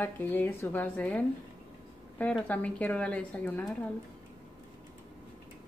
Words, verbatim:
que llegue su bus de él, pero también quiero darle a desayunar algo.